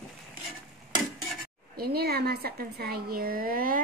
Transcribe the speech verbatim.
Inilah masakan saya.